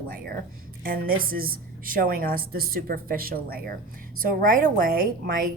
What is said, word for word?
layer, and this is showing us the superficial layer. So right away, my